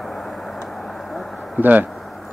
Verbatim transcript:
Да.